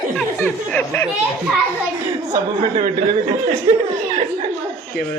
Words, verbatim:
సబ్బు పెట్ట పెట్టుకుని కెమెరా